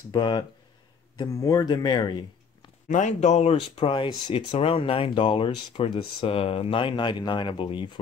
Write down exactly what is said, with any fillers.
but the more the merry. nine dollars price, it's around nine dollars for this uh, nine ninety-nine I believe. For